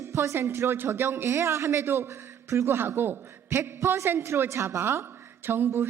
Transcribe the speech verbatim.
십 퍼센트로 적용해야 함에도 불구하고 백 퍼센트로 잡아 정부